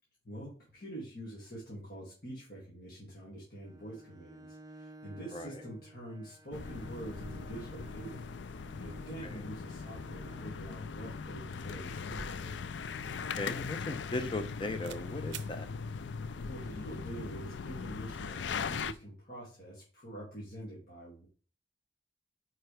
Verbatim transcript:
Well, computers use a system called speech recognition to understand voice commands, and this Right. system turns spoken words into digital data. It then uses software to figure out what those words mean. Okay, you mentioned digital data. What is that? Well, digital data is information that computers can process, represented by